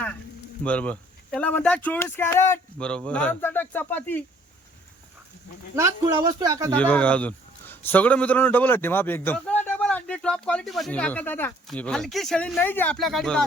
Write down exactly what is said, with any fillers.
बरोबर त्याला म्हणतात चोवीस कॅरेट. बरोबर नरम चटक चपाती नाथ खुळा वस्तू आहे काका दादा. बघा अजून सगळं मित्रांनो डबल हड्डी माप एकदम सगळं डबल हड्डी टॉप क्वालिटी मध्ये काका दादा. हलकी शेळी नाही जी आपल्या गाडीला